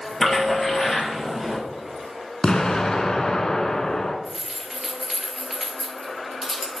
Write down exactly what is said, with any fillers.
(no speech)